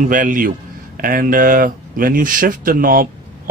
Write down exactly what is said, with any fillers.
value, and uh, when you shift the knob